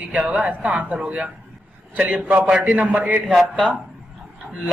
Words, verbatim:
क्या होगा, इसका आंसर हो गया। चलिए प्रॉपर्टी नंबर एट है आपका